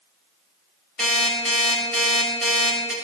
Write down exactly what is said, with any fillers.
(no speech)